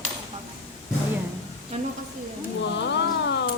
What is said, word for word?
Ayan. Ano kasi yan? Wow!